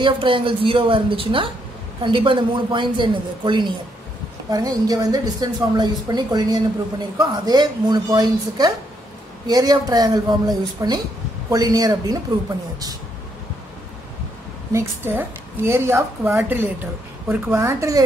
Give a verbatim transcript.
Of triangle ஜீரோவாக இருந்துச்சுன்னா கண்டிப்பாக இந்த மூணு பாயிண்ட்ஸ் என்னது கொலினியர். பாருங்கள் இங்கே வந்து டிஸ்டன்ஸ் ஃபார்முலா யூஸ் பண்ணி கொலினியர்னு ப்ரூவ் பண்ணியிருக்கோம். அதே மூணு பாயிண்ட்ஸுக்கு area of triangle formula use பண்ணி கொலினியர் அப்படின்னு ப்ரூவ் பண்ணியாச்சு. Next area of quadrilateral. ஒரு குவாட்ரிலேட்டரல்